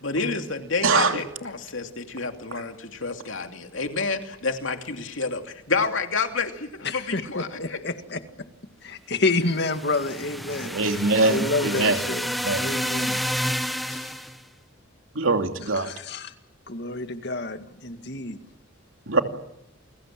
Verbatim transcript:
But it is a day-by-day process that you have to learn to trust God in. Amen? That's my cue to shut up. God, right, God bless you. I'm going to be quiet. Amen, brother. Amen. Amen. Amen. Glory to God. Glory to God, indeed. Bro.